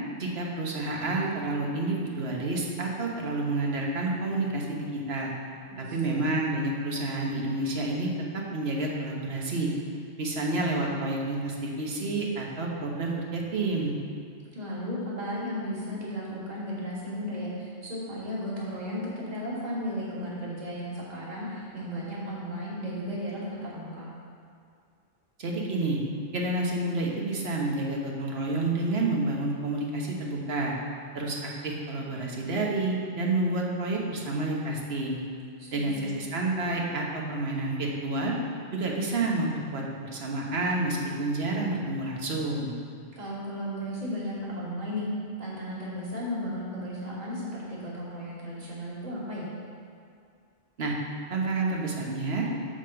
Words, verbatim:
Jika perusahaan terlalu individualis atau terlalu mengandalkan komunikasi digital. Tapi memang banyak perusahaan di Indonesia ini tetap menjaga kolaborasi, misalnya lewat proyek lintas divisi atau program kerja tim. Lalu, apa yang bisa dilakukan generasi muda ya, supaya gotong royong tetap relevan di lingkungan kerja yang sekarang yang banyak online dan juga jarak antar muka? Jadi gini, generasi muda itu bisa menjaga gotong royong dengan membangun komunikasi terbuka, terus aktif kolaborasi daring, dan membuat proyek bersama lintas tim. Dengan Setuju sesi sih. santai atau permainan virtual juga bisa memperkuat kebersamaan meskipun jarang bertemu langsung. Kalau kolaborasi banyakkan online nih, tantangan terbesar membangun kebersamaan seperti gotong royong tradisional itu apa ya? Nah, tantangan terbesarnya